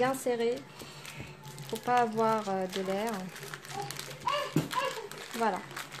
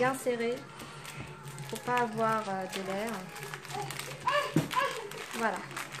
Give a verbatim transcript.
Bien serré. Faut pas avoir de l'air. Voilà.